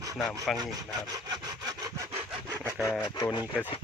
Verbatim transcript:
น้ำฟังนี่นะครับแล้วก็ตัวนี้ก็สิ